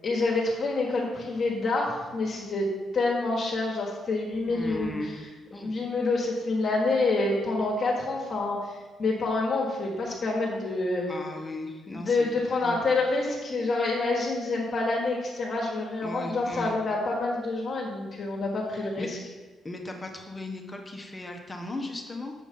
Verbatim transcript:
Et j'avais trouvé une école privée d'art, mais c'était tellement cher, genre c'était huit mille ou Mmh. huit mille ou sept mille l'année et pendant quatre ans, enfin, mes parents et moi, on pouvait pas se permettre de Ah oui, non, c'est de de prendre un tel risque. Genre imagine, j'aime pas l'année et cetera, je me mets vraiment Ouais, dedans, ça ouais. arrive à pas mal de gens et donc heu, on n'a pas pris le Mais risque. mais tu as pas trouvé une école qui fait alternance justement?